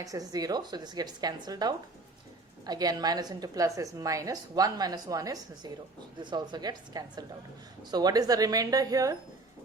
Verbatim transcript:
x is zero, so this gets cancelled out. Again, minus into plus is minus, one minus one is zero, so this also gets cancelled out. So what is the remainder here?